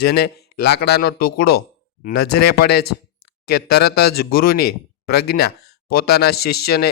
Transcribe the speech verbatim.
જેને લાકડાનો ટુકડો નજરે પડે છે કે તરત જ ગુરુની પ્રજ્ઞા પોતાના શિષ્યને